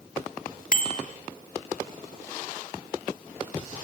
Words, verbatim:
(no speech)